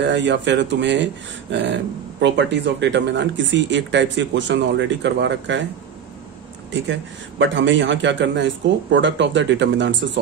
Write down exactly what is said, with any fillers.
या फिर तुम्हें प्रॉपर्टीज ऑफ डिटरमिनेंट किसी एक टाइप से क्वेश्चन ऑलरेडी करवा रखा है, ठीक है। बट हमें यहाँ क्या करना है, इसको प्रोडक्ट ऑफ द डिटरमिनेंट से